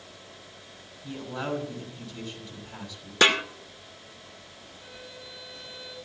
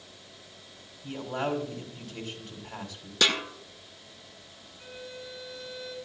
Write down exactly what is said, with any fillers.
He allowed the imputation to pass with